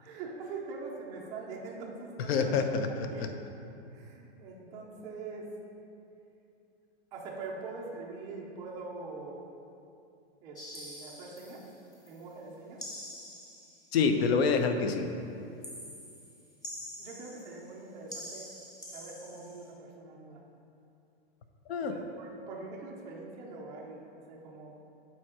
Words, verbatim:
Ese tema se me sale, entonces no sé cómo explicarlo. Entonces, hace, pero puedo escribir y puedo este, hacer señas, lenguaje de señas. Sí, te lo voy a dejar que sí. Yo creo que sería muy interesante saber cómo vive una persona muda. Ah. Por, por mi misma experiencia lo hay, o sea, como